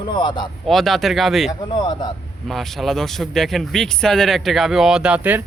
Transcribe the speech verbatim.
এখনো অদাঁত অদাঁতের গাভী এখনো অদাঁত মাশাআল্লাহ দর্শক দেখেন বিগ সাইজের একটা গাভী অদাঁতের